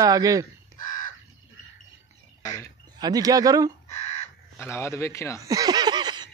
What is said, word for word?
आगे हाँ जी क्या करूं हालात वेखी ना